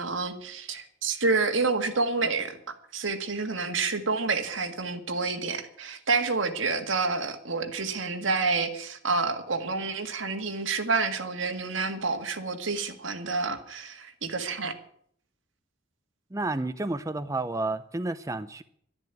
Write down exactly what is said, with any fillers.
嗯，是因为我是东北人嘛，所以平时可能吃东北菜更多一点。但是我觉得我之前在呃广东餐厅吃饭的时候，我觉得牛腩煲是我最喜欢的一个菜。那你这么说的话，我真的想去，